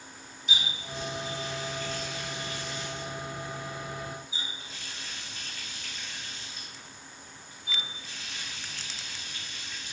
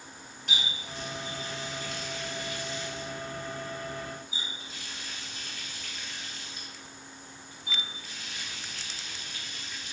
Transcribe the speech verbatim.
(no speech)